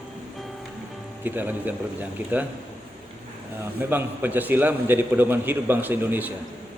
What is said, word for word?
Kita lanjutkan perbincangan kita. Uh, memang Pancasila menjadi pedoman hidup bangsa Indonesia.